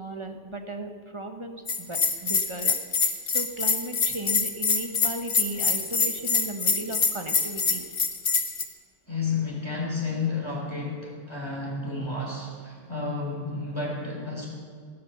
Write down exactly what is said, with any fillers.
smaller but our problems but bigger. So climate change, inequality, isolation in the middle of connectivity. Yes, we can send a rocket uh, to Mars, uh, but uh,